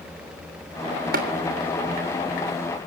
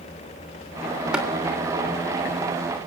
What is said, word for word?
(no speech)